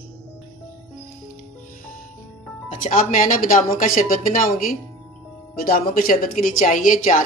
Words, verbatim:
अच्छा, अब मैं ना बादामों का शरबत बनाऊंगी। बादामों को शरबत के लिए चाहिए चार